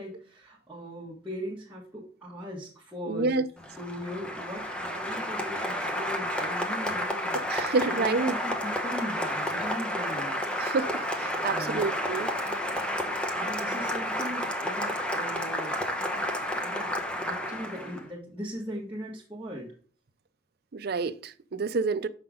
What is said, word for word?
like uh, parents have to ask first. Yes. So what what happened to the child? Really, really, what Right. if we can't guide them? Uh, Absolutely. this is something that uh, that actually the, that this is the internet's fault. Right. This is into